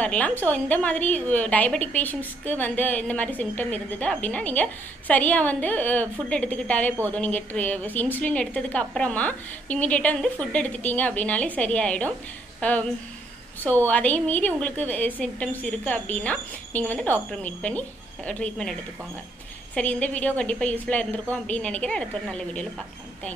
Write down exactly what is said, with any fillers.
வரலாம். ஸோ இந்த மாதிரி டயபெட்டிக் பேஷண்ட்ஸ்க்கு வந்து இந்த மாதிரி சிம்டம் இருந்தது அப்படின்னா நீங்கள் சரியாக வந்து ஃபுட் எடுத்துக்கிட்டாலே போதும். நீங்கள் இன்சுலின் எடுத்ததுக்கு அப்புறமா இமீடியட்டாக வந்து ஃபுட் எடுத்துட்டீங்க அப்படின்னாலே சரியாயிடும். ஸோ அதையும் மீறி உங்களுக்கு சிம்டம்ஸ் இருக்குது அப்படின்னா நீங்கள் வந்து டாக்டரை மீட் பண்ணி ட்ரீட்மெண்ட் எடுத்துக்கோங்க. சரி, இந்த வீடியோ கண்டிப்பாக யூஸ்ஃபுல்லாக இருந்திருக்கும் அப்படின்னு நினைக்கிறேன். அடுத்த ஒரு நல்ல வீடியோவில் பார்க்கலாம். தேங்க்யூ.